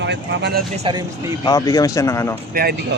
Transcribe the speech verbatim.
Mamanood niya sa Rims T V. Oo, bigyan mo siya ng ano. P I D ko.